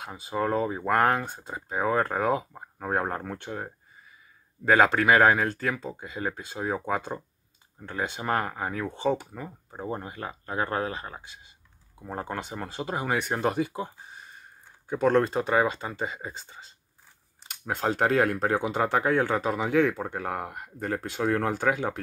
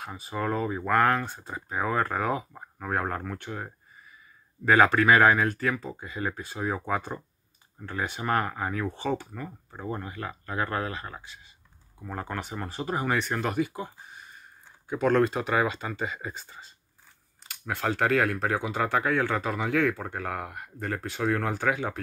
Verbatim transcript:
Han Solo, Obi-Wan, C tres P O, R dos. Bueno, no voy a hablar mucho de, de la primera en el tiempo, que es el episodio cuatro. En realidad se llama A New Hope, ¿no? Pero bueno, es la, la Guerra de las Galaxias, como la conocemos nosotros. Es una edición dos discos que por lo visto trae bastantes extras. Me faltaría el Imperio Contraataca y el Retorno al Jedi, porque la, del episodio uno al tres la